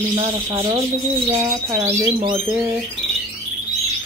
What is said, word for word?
لونه رو قرار بدیم و پرنده ماده